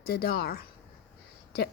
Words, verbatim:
the door. The